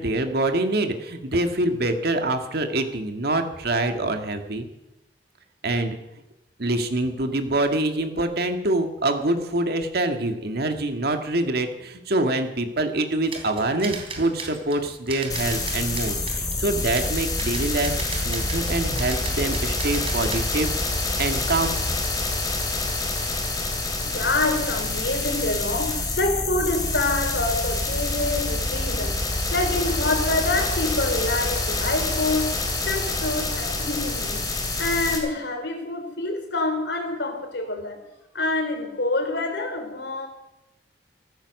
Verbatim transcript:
their body need. They feel better after eating, not tired or heavy. And listening to the body is important too. A good food style give energy, not regret. So when people eat with awareness, food supports their health and mood. So that makes daily life smoother and helps them stay positive and calm. Yeah, it's amazing, you know. Like food styles also changes with season. Like in hot weather, people like light food, fresh fruit, and easy tea. And heavy food feels come uncomfortable then. And in cold weather, warm